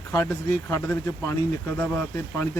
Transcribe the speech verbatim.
ਖੱਡ ਸੀ, ਖੱਡ ਦੇ ਵਿੱਚੋਂ ਪਾਣੀ ਨਿਕਲਦਾ ਵਾ ਤੇ ਪਾਣੀ